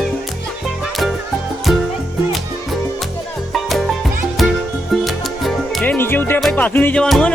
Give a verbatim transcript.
નીચે ઉતરે ભાઈ, પાછું નહીં જવાનું હોય ને.